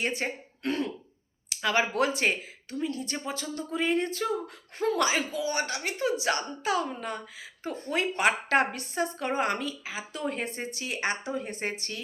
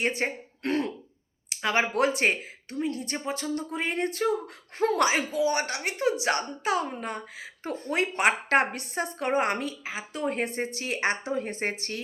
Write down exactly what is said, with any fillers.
দিয়েছে। আবার বলছে তুমি নিজে পছন্দ করে এনেছো, মাই গড আমি তো জানতাম না। তো ওই পার্টটা বিশ্বাস করো আমি এত হেসেছি এত হেসেছি।